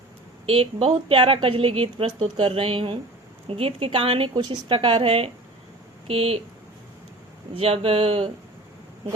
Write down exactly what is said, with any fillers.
एक बहुत प्यारा कजली गीत प्रस्तुत कर रही हूँ। गीत की कहानी कुछ इस प्रकार है कि जब